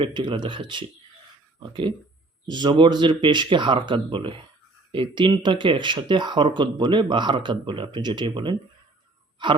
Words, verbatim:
প্র্যাকটিক্যালে দেখাচ্ছি। ওকে, জবরজের পেশকে হারকাত বলে, এই তিনটাকে একসাথে হরকত বলে বা হারকাত বলে, আপনি যেটাই বলেন।